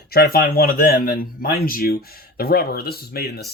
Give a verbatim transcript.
Try to find one of them, and mind you, the rubber, this was made in the